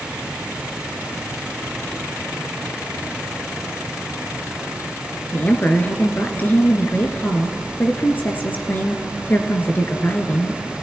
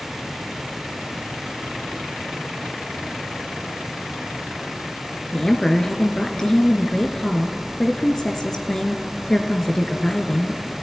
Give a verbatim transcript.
The emperor had been brought to him in the great hall, where the princess was playing Here Comes a Duke of Riding.